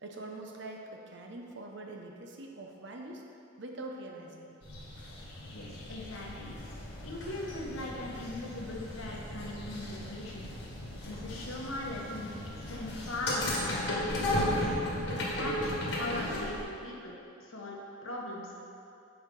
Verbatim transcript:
It's almost like a carrying forward a legacy of values without realizing it. Yes, exactly. Influence is like an invisible thread connecting generations, and the Sharma lesson can far extend how our people solve problems.